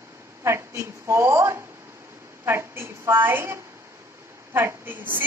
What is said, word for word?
thirty-four, thirty-five, thirty-six.